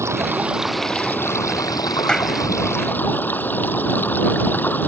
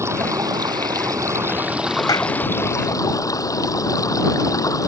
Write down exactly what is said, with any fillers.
(no speech)